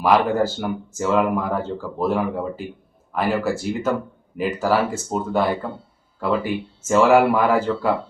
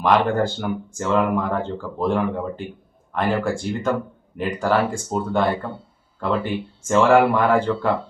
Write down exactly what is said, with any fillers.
మార్గదర్శనం శివలాల్ మహారాజ్ యొక్క బోధనలు కాబట్టి ఆయన యొక్క జీవితం నేటి తరానికి స్ఫూర్తిదాయకం. కాబట్టి శివలాల్ మహారాజ్ యొక్క